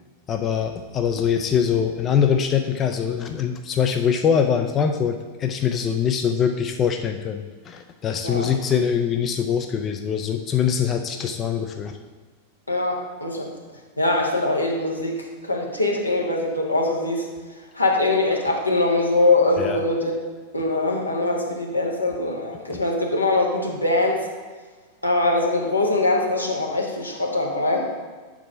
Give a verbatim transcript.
Aber, aber so jetzt hier so in anderen Städten, also in, zum Beispiel, wo ich vorher war, in Frankfurt, hätte ich mir das so nicht so wirklich vorstellen können. Da ist die Musikszene irgendwie nicht so groß gewesen, oder so, zumindest hat sich das so angefühlt. Ja, also, ja, ich finde auch eben Musikqualität, irgendwie, was du draußen siehst, hat irgendwie echt abgenommen, so, also, ja. Man hört es für die Bands, also, ich meine, es gibt immer noch gute Bands, aber also im Großen und Ganzen ist schon auch echt viel Schrott dabei.